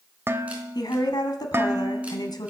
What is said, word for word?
He hurried out of the parlour and into